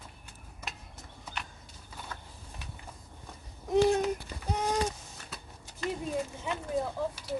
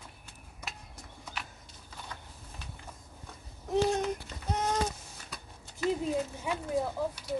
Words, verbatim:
Die wir haben wir oft